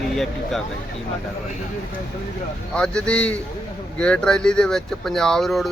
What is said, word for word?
ਕੀ ਹੈ, ਕੀ ਕਰ ਰਹੇ, ਕੀ ਮੰਗ ਕਰ ਰਹੇ? ਅੱਜ ਦੀ ਗੇਟ ਰੈਲੀ ਦੇ ਵਿੱਚ ਪੰਜਾਬ ਰੋਡ